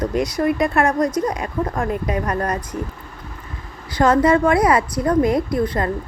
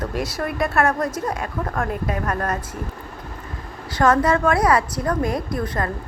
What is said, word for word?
তো বেশ শরীরটা খারাপ হয়েছিল, এখন অনেকটাই ভালো আছি। সন্ধ্যার পরে আজ ছিল মেয়ের টিউশন,